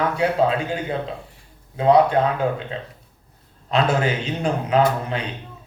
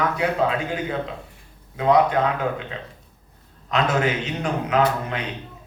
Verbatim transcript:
நான் கேட்பேன், அடிக்கடி கேட்பேன் இந்த வார்த்தை ஆண்டவர்கிட்ட கேட்பேன். ஆண்டவரே, இன்னும் நான் உம்மை